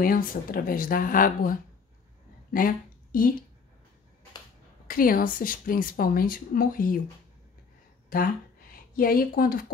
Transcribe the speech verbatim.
doença através da água, né? E crianças, principalmente, morriam, tá? E aí, quando